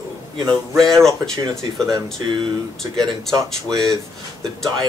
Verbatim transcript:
you know, rare opportunity for them to to get in touch with the direct